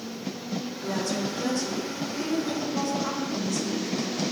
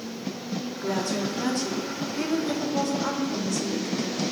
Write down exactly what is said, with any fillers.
Later in the thirties, Haven Hill was an upcountry.